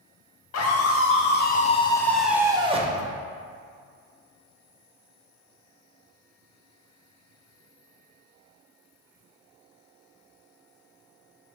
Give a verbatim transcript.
(no speech)